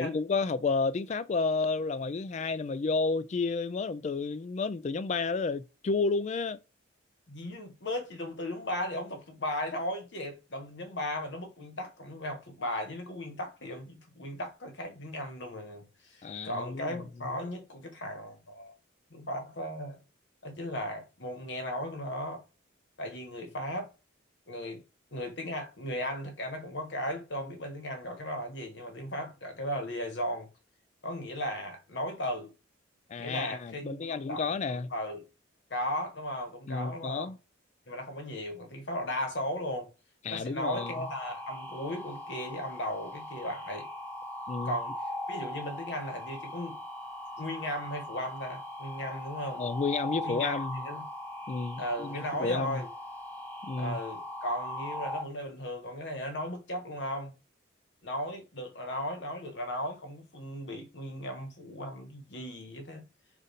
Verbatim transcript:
Em cũng có học ờ, tiếng Pháp ờ, là ngoại ngữ hai nè, mà vô chia mới động từ mới động từ nhóm ba đó là chua luôn á. Gì chứ, mới chỉ động từ nhóm ba thì ông học thuộc bài thôi, chứ động từ nhóm ba mà nó mất nguyên tắc ông phải học thuộc bài, chứ nó có nguyên tắc thì ông chỉ thuộc nguyên tắc, có khác tiếng Anh đâu mà. À Còn đúng cái mà rồi. khó nhất của cái thằng tiếng Pháp đó, đó chính là môn nghe nói của nó. Tại vì người Pháp, người người tiếng Anh, người Anh thật ra nó cũng có cái, tôi không biết bên tiếng Anh gọi cái đó là cái gì, nhưng mà tiếng Pháp gọi cái đó là liaison, có nghĩa là nối từ. Nghĩa À là khi bên tiếng Anh cũng đọc có nè. một từ, có đúng không, cũng Ừ, có đúng không, có. nhưng mà nó không có nhiều. Còn tiếng Pháp là đa số luôn, nó À sẽ đúng nói cái rồi. à, âm cuối của cái kia với âm đầu của cái kia lại. Ừ. Còn ví dụ như bên tiếng Anh là hình như chỉ có nguyên âm hay phụ âm ta, nguyên âm đúng không, Ờ, nguyên âm với phụ nguyên âm âm. thì nó Ừ. ờ, Nguyên cái âm với nói phụ thôi. âm. Ừ. ờ, Còn nhiêu là nó vẫn là bình thường. Còn cái này nó nói bất chấp luôn không, nói được là nói nói được là nói, không có phân biệt nguyên âm phụ âm gì gì hết á.